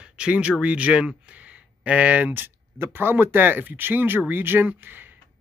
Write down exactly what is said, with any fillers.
change your region. And the problem with that, if you change your region,